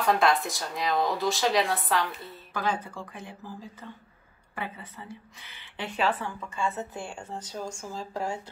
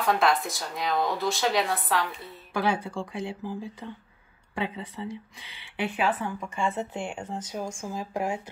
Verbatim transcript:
Fantastičan je, oduševljena sam. I... Pogledajte koliko je lijep mobitel. Prekrasan je. E, htjela sam vam pokazati, znači ovo su moje prve